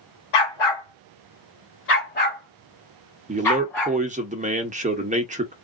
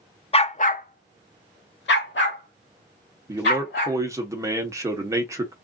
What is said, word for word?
The alert poise of the man showed a nature